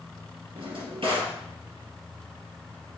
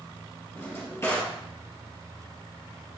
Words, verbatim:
(no speech)